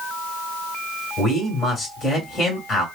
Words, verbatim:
We must get him out.